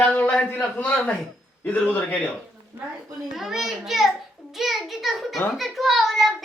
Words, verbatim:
तिला कुणाला नाही इधर उधर गेल्यावर नाही कोणी